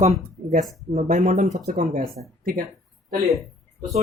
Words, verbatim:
कम gas, वायुमंडल में सबसे कम गैस है, ठीक है। चलिए तो